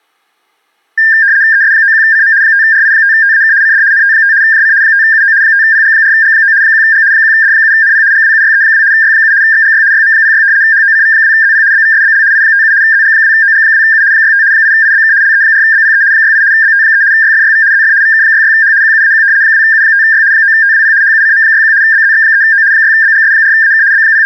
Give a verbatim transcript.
(no speech)